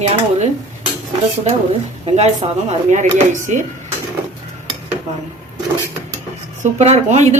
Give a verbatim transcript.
அருமையான ஒரு சுட சுட ஒரு வெங்காய சாதம் அருமையாக ரெடி ஆயிடுச்சு. சூப்பராக இருக்கும். இது